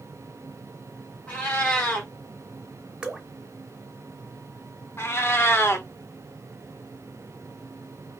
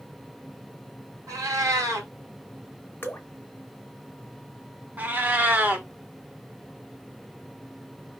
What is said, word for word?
(no speech)